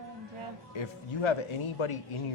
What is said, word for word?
If you have anybody in